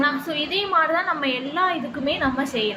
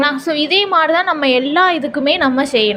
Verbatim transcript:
நான் ஸோ இதே மாதிரி தான் நம்ம எல்லா இதுக்குமே நம்ம செய்யணும்.